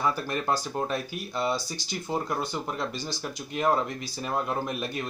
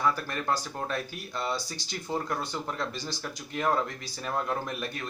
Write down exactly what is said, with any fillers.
जहाँ तक मेरे पास रिपोर्ट आई थी, सिक्सटी फोर करोड़ से ऊपर का बिजनेस कर चुकी है और अभी भी सिनेमा घरों में लगी हुई